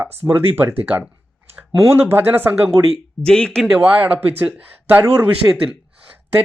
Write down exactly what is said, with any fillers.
സ്മൃതി പരുത്തിക്കാട്. മൂന്ന് ഭജന സംഘം കൂടി ജയിക്കിൻ്റെ വായടപ്പിച്ച് തരൂർ വിഷയത്തിൽ